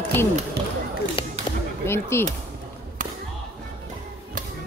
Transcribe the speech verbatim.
eighteen, twenty.